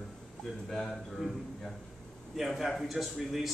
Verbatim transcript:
good and bad, or mm-hmm. yeah. Yeah, in fact, we just released